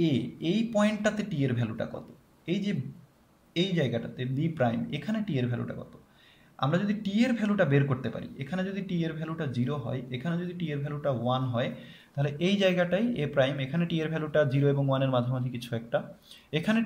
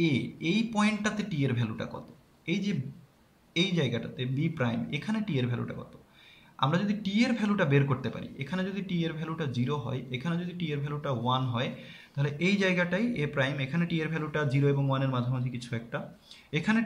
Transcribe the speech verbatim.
এ এই পয়েন্টটাতে টি এর ভ্যালুটা কত, এই যে এই জায়গাটাতে বি প্রাইম এখানে টি এর ভ্যালুটা কত। আমরা যদি টি এর ভ্যালুটা বের করতে পারি, এখানে যদি টি এর ভ্যালুটা জিরো হয়, এখানে যদি টি এর ভ্যালুটা ওয়ান হয়, তাহলে এই জায়গাটাই এ প্রাইম, এখানে টি এর ভ্যালুটা জিরো এবং ওয়ানের মাঝামাঝি কিছু একটা, এখানে